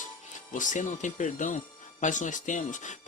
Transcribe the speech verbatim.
Você não tem perdão, mas nós temos,